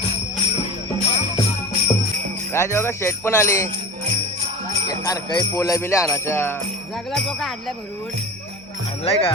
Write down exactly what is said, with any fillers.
राज बघा शेट पण आले काही पोला बिल्या आणाच्या जगला बघा आणलाय भरून आणलाय का